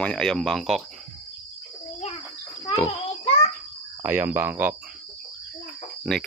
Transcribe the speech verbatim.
Namanya ayam Bangkok. Tuh, ayam Bangkok. Nih.